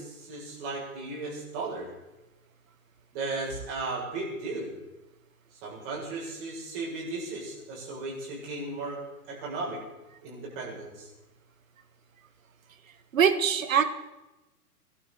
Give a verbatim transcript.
is like the U S dollar. That's a big deal. Some countries see C B D Cs as a way to gain more economic independence. Which